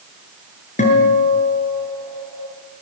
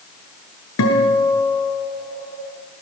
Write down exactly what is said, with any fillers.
(no speech)